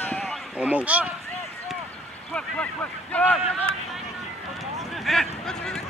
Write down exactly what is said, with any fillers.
Almost.